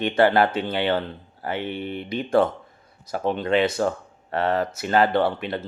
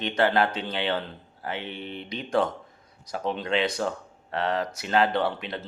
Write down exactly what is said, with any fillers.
kita natin ngayon ay dito sa Kongreso at Senado ang pinag